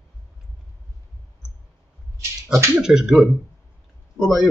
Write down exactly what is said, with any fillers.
I think it tastes good. What about you?